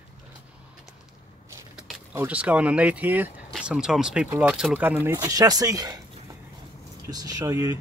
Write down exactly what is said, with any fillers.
I'll just go underneath here. Sometimes people like to look underneath the chassis just to show you